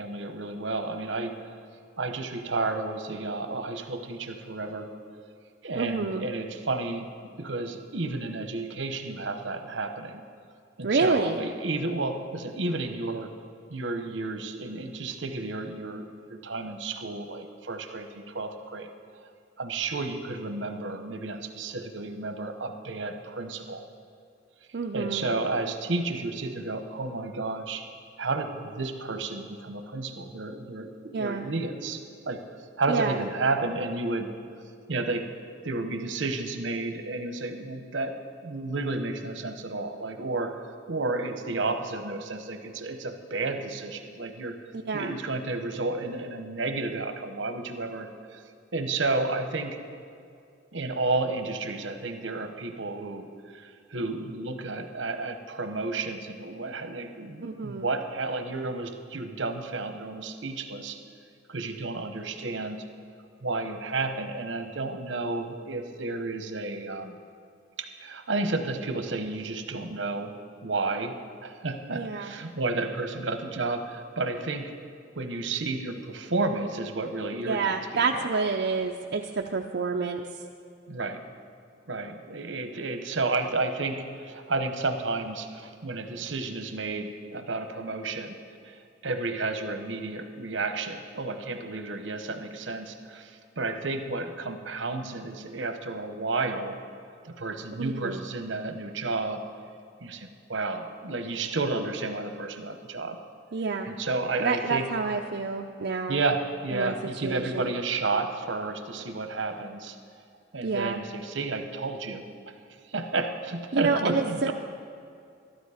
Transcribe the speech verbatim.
handling it really well. I mean, I I just retired. I was a, uh, a high school teacher forever, and mm-hmm. and it's funny because even in education you have that happening. And really? So even well, listen, even in your your years, and, and just think of your your your time in school, like first grade through twelfth grade. I'm sure you could remember, maybe not specifically remember, a bad principal. Mm-hmm. And so as teachers, you would sit there and go, oh my gosh, how did this person become a principal? They're, they're, yeah. they're idiots. Like, how does yeah. that even happen? And you would, you know, they, there would be decisions made, and you would say, that literally makes no sense at all. Like, or, or it's the opposite of no sense. Like, it's, it's a bad decision. Like, you're, yeah. it's going to result in, in a negative outcome. Why would you ever? And so I think in all industries, I think there are people who who look at, at, at promotions and what mm-hmm. what like you're almost you're dumbfounded, almost speechless, because you don't understand why it happened. And I don't know if there is a. Um, I think sometimes people say you just don't know why yeah. why that person got the job, but I think. When you see your performance is what really irritates Yeah, people. That's what it is. It's the performance. Right, right. It, it, so I, I think I think sometimes when a decision is made about a promotion, everybody has their immediate reaction. Oh, I can't believe it, or yes, that makes sense. But I think what compounds it is after a while, the person, new person's in that new job, and you say, wow, like you still don't understand why the person got the job. Yeah, and so I, that, I think, that's how I feel now. Yeah, yeah. You give everybody a shot first to see what happens, and yeah. then you say, "See, I told you." You know, and it's so